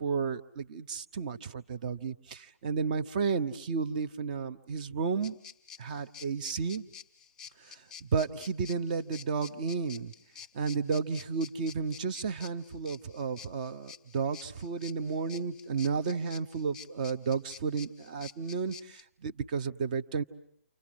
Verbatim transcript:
for like it's too much for the doggy. And then my friend, he would live in a his room had A C, but he didn't let the dog in. And the doggy would give him just a handful of, of uh, dog's food in the morning, another handful of uh, dog's food in the afternoon, th- because of the veterinary